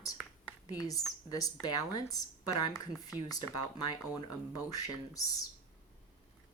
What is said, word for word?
these this balance, but I'm confused about my own emotions.